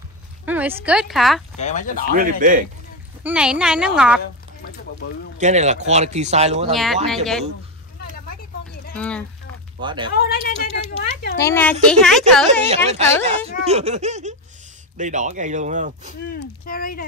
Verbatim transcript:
Mm, it's good, Ka. It's really big. Này này nó ngọt. Cái này là quality size luôn á. Dạ, này vậy. Ừ. Quá đẹp. Này nè, chị hái thử đi, ăn thử đi. Đi đỏ cây luôn không? Ừ, cherry